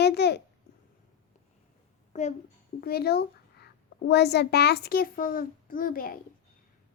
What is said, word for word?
The griddle was a basket full of blueberries.